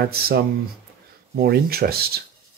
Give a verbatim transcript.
Had some more interest